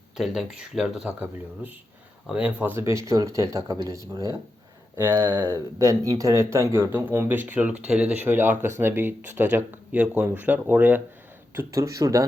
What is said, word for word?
telden küçüklerde takabiliyoruz. Ama en fazla beş kiloluk tel takabiliriz buraya. Ee, ben internetten gördüm. on beş kiloluk tele de şöyle arkasına bir tutacak yer koymuşlar. Oraya tutturup şuradan